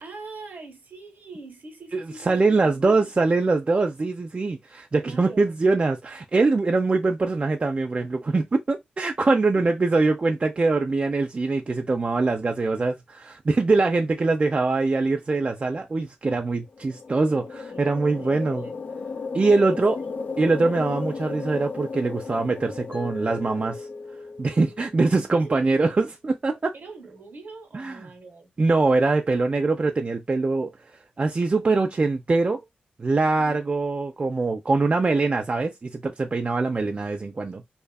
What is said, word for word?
Ay, sí, sí, sí, sí, Eh, sí, sí, Salen sí. las dos, salen las dos, sí, sí, sí, ya que lo Claro. mencionas. Él era un muy buen personaje también, por ejemplo, cuando, cuando en un episodio cuenta que dormía en el cine y que se tomaba las gaseosas de, de la gente que las dejaba ahí al irse de la sala. Uy, es que era muy chistoso, era muy bueno. Y el otro, y el otro me daba mucha risa era porque le gustaba meterse con las mamás de, de sus compañeros. ¿Era un rubio o no? Nada que ver. No, era de pelo negro, pero tenía el pelo así súper ochentero, largo, como con una melena, ¿sabes? Y se, se peinaba la melena de vez en cuando.